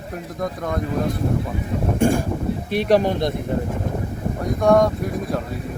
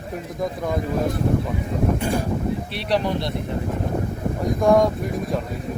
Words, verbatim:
ਪਿੰਡ ਦਾ ਇਤਰਾਜ਼ ਹੋਇਆ ਸੀ ਸਰਪੰਚ ਦਾ। ਕੀ ਕੰਮ ਹੁੰਦਾ ਸੀ ਸਰ? ਅਜੇ ਤਾਂ ਫੀਡਿੰਗ ਚੱਲ ਰਹੀ ਸੀ।